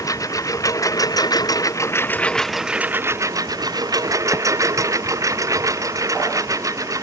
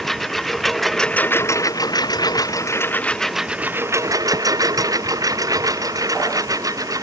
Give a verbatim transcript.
(no speech)